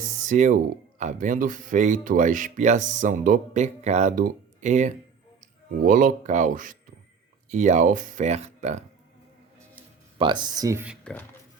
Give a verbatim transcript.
seu, havendo feito a expiação do pecado e o holocausto e a oferta pacífica.